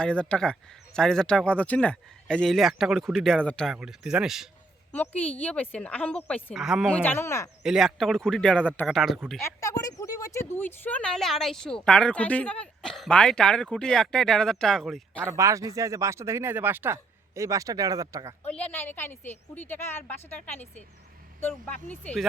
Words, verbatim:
চার হাজার টাকা চার হাজার টাকা কথা হচ্ছি না এই যে এলে একটা করে খুঁটি দেড় হাজার টাকা করে তুই জানিস মকি ইয়ে পাইছেন আহাম্বক পাইছেন আমি জানো না এলে একটা করে খুঁটি দেড় হাজার টাকা টারের খুঁটি একটা করে খুঁটি হচ্ছে দুইশো নাইলে আড়াইশো টারের খুঁটি ভাই টারের খুঁটি একটাই দেড় হাজার টাকা করে আর বাস নিচে আছে বাসটা দেখি না যে বাসটা এই বাসটা দেড় হাজার টাকা ওইলে নাই রে কানিছে কুড়ি টাকা আর বাসা টাকা কানিছে তোর বাপ নিছে